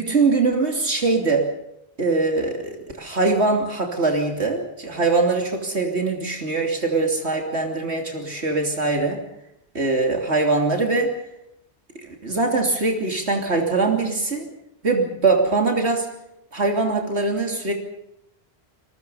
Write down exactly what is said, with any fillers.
Bütün günümüz şeydi, e, hayvan haklarıydı. Hayvanları çok sevdiğini düşünüyor. İşte böyle sahiplendirmeye çalışıyor vesaire e, hayvanları ve zaten sürekli işten kaytaran birisi ve ba- bana biraz hayvan haklarını sürekli